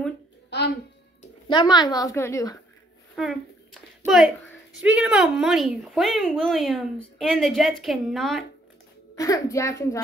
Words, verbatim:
Um, never mind what I was gonna do. Mm. But speaking about money, Quentin Williams and the Jets cannot. Jackson's